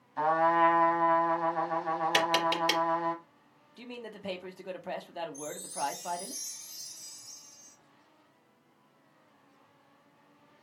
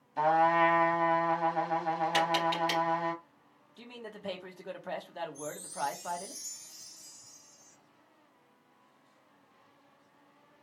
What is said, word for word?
Do you mean that the paper is to go to press without a word of the prize fight in it?